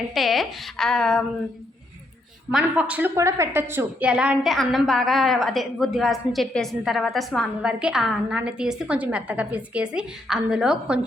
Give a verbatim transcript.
అంటే మన పక్షులకు కూడా పెట్టచ్చు. ఎలా అంటే అన్నం బాగా అదే బుద్ధివాసన చెప్పేసిన తర్వాత స్వామివారికి ఆ అన్నాన్ని తీసి కొంచెం మెత్తగా పిసికేసి అందులో కొంచెం